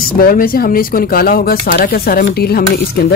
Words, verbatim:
इस बॉल में से हमने इसको निकाला होगा, सारा का सारा मटेरियल हमने इसके अंदर